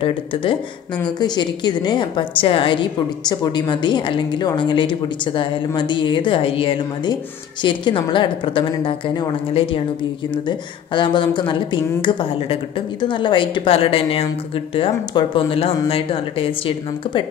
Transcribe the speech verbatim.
എടുത്തത്. നിങ്ങൾക്ക് ശരിക്കും ഇതിന് പച്ച അരി പൊടിച്ച പൊടി മതി, അല്ലെങ്കിൽ ഉണങ്ങലരി പൊടിച്ചതായാലും മതി, ഏത് അരിയായാലും മതി. ശരിക്കും നമ്മൾ അടപ്രഥമൻ ഉണ്ടാക്കാൻ ഉണങ്ങലരിയാണ് ഉപയോഗിക്കുന്നത്. അതാകുമ്പോൾ നമുക്ക് നല്ല പിങ്ക് പാലട കിട്ടും. ഇത് നല്ല വൈറ്റ് പാലട തന്നെയാണ് നമുക്ക് കിട്ടുക, കുഴപ്പമൊന്നുമില്ല, നന്നായിട്ട് നല്ല ടേസ്റ്റ് ആയിട്ട് നമുക്ക്